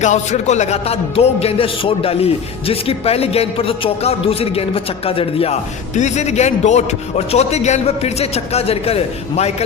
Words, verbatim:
गावस्कर को लगातार दो गेंदें शॉट डाली, जिसकी पहली गेंद पर तो चौका और दूसरी गेंद पर छक्का जड़ दिया, तीसरी गेंद डॉट और चौथी गेंद पर फिर से छक्का जड़कर माइकल